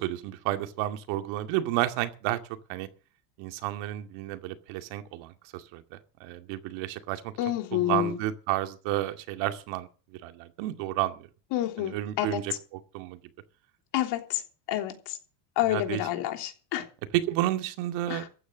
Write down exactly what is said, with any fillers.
söylüyorsun, bir faydası var mı sorgulanabilir. Bunlar sanki daha çok, hani, insanların diline böyle pelesenk olan kısa sürede, eee, birbirleriyle şakalaşmak I için hı. kullandığı tarzda şeyler sunan viraller, değil mi? Doğru anlıyorum. Hı Hani, hı. örüm Evet. örümcek korktun mu gibi. Evet, evet. Ya, Öyle değişik. viraller. E, peki bunun dışında